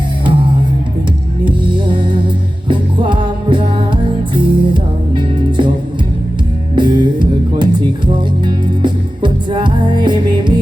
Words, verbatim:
ที่คนปวดใจไม่มี